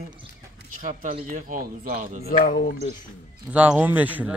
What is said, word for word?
ikki haftaligiga qoldi uzog'ida. Uzog'i o'n besh kun. Uzog'i o'n besh kun.